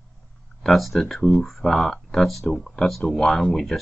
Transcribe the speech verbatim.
That's the two file. That's the that's the one we just